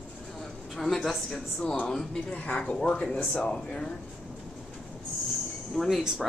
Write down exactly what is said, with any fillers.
Uh, trying my best to get this alone. Maybe a hack will work in this elevator. We're in the express.